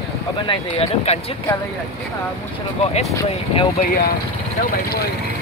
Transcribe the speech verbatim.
Ở bên này thì đứng cạnh chiếc Cali là chiếc uh, Murcielago ét vê lờ bê sáu bảy mươi.